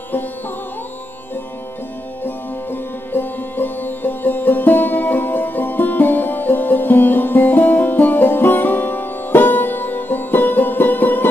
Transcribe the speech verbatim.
(no speech)